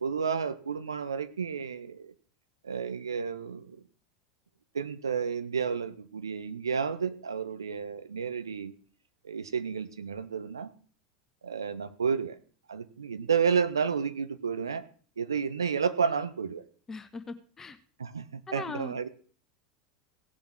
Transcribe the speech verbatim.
பொதுவாக கூடுமான வரைக்கு அ இங்க தென் த இந்தியாவுல இருக்கக்கூடிய எங்கேயாவது அவருடைய நேரடி இசை நிகழ்ச்சி நடந்ததுன்னா, அ நான் போயிருவேன். அதுக்குன்னு எந்த வேலை இருந்தாலும் ஒதுக்கிட்டு போயிடுவேன். எத என்ன இழப்பானாலும் போயிடுவேன். ஆனா அந்த மாரி.